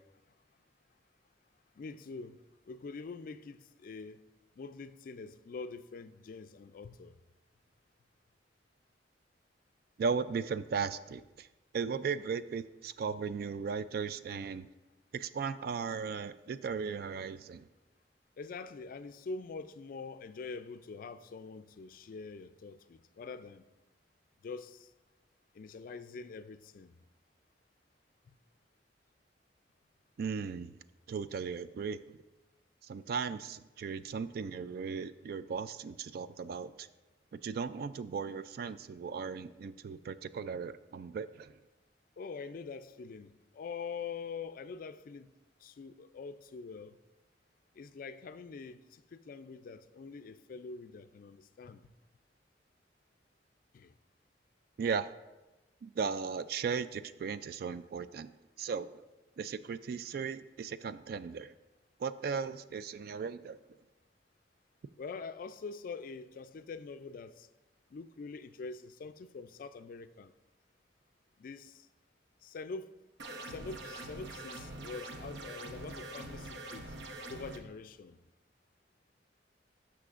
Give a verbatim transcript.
Me too. We could even make it a monthly thing, explore different genres and author. That would be fantastic. It would be a great way to discover new writers and expand our uh, literary horizon. Exactly, and it's so much more enjoyable to have someone to share your thoughts with rather than just initializing everything. Hmm, totally agree. Sometimes you read something you're, re- you're busting to talk about, but you don't want to bore your friends who aren't into particular um, book. Oh, I know that feeling. Oh, I know that feeling too all too well. It's like having a secret language that only a fellow reader can understand. Yeah, the shared experience is so important. So, the secret history is a contender. What else is in your radar? Well, I also saw a translated novel that looked really interesting, something from South America. This synop- synop- synopsis was, out, uh, was about a family secret over generation.